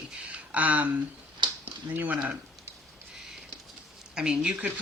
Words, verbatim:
Um, then you want to, I mean, you could